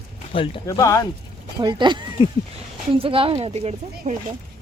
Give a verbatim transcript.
फलटण. फलटण तुमचं गाव आहे ना तिकडचं फलटण.